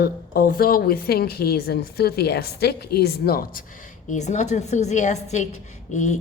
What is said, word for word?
Although we think he is enthusiastic, he is not. He is not enthusiastic. He